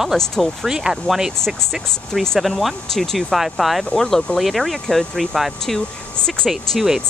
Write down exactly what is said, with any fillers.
Call us toll free at one eight six six, three seven one, two two five five or locally at area code three five two, six eight two eight.